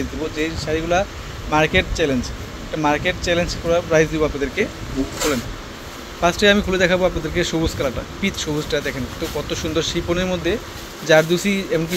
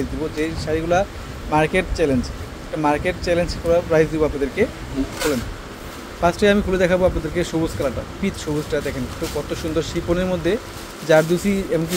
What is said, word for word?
দিব যে শাড়িগুলো মার্কেট চ্যালেঞ্জ, একটা মার্কেট চ্যালেঞ্জ করা প্রাইস দিব আপনাদেরকে। বলেন ফার্স্টে আমি খুলে দেখাবো আপনাদেরকে সবুজ কালারটা, পিচ সবুজটা দেখেন তো কত সুন্দর শিপনের মধ্যে জারদুসি এমনকি